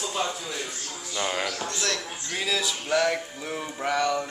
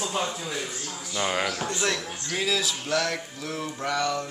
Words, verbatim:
We'll talk to you later. No, it's like greenish, black, blue, brown.